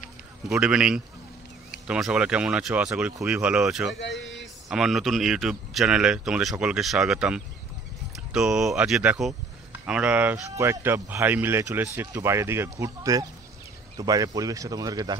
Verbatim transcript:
Good evening, তোমরা সকলে কেমন আছো? আশা করি খুবই ভালো আছো। আমার নতুন ইউটিউব চ্যানেলে তোমাদের সকলকে স্বাগতম। তো আজকে দেখো আমরা কয়েকটা ভাই মিলে চলে এসেছি একটু বাইরের দিকে ঘুরতে। তো বাইরের পরিবেশটা তোমাদেরকে দেখা